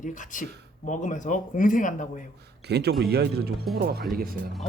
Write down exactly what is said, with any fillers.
같이 먹으면서 공생한다고 해요. 개인적으로 이 아이들은 좀 호불호가 갈리겠어요. 아,